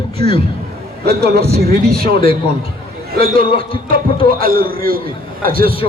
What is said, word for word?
lañ doon wax ci reddition des comptes lañ doon wax ci toppatoo alal réew mi ak gestion